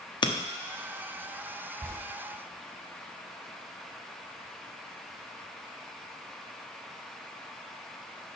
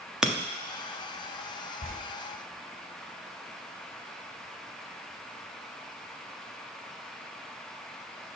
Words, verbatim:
(no speech)